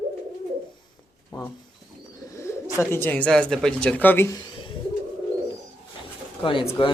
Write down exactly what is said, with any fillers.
O. Ostatni dzień, zaraz idę powiedzieć dziadkowi. Koniec go.